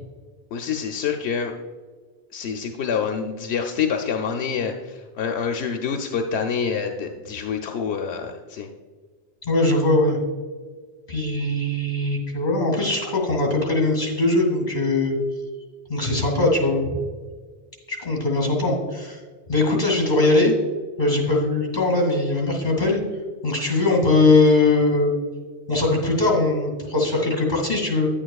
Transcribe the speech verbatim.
Aussi, c'est sûr que c'est c'est cool d'avoir une diversité parce qu'à un moment donné, euh, un, un jeu vidéo, tu vas te tanner euh, de- d'y jouer trop, euh, tu sais. Ouais, je vois, ouais. Puis, puis voilà, en plus, je crois qu'on a à peu près les mêmes styles de jeu, donc euh, donc c'est sympa, tu vois. Du coup, on peut bien s'entendre. Bah écoute, là, je vais devoir y aller. Euh, j'ai pas vu le temps, là, mais il y a ma mère qui m'appelle. Donc, si tu veux, on peut... On s'appelle plus tard, on pourra se faire quelques parties, si tu veux.